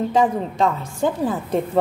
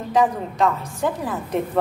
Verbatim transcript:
Ta dùng tỏi rất là tuyệt vời.